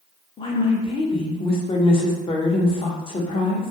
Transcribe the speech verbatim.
"Why, my baby," whispered Missus Bird in soft surprise.